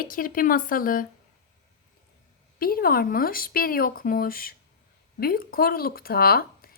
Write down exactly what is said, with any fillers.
Kirpi Masalı. Bir varmış, bir yokmuş. Büyük korulukta